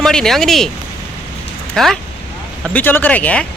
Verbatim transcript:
ಮಾಡಿ ಹಂಗ ನೀ ಹಾ ಅಬ್ಬಿ ಚಲೋ ಕರೆಗೆ